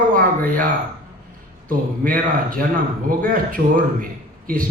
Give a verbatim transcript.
आ गया तो मेरा जन्म हो गया चोर में। किस